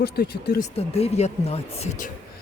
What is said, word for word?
Коштує чотириста дев'ятнадцять.